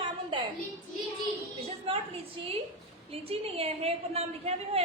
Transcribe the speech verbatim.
नाम होता है लीची। दिस इज नॉट लीची, लीची नहीं है, है पर नाम लिखा भी है।